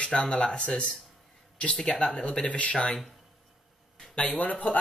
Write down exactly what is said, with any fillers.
down the lattices just to get that little bit of a shine. Now you want to put that